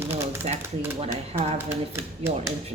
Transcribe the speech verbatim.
know exactly what I have and if you're interested.